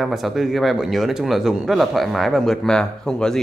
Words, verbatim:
và sáu mươi tư gi ga bai bộ nhớ nói chung là dùng rất là thoải mái và mượt mà, không có gì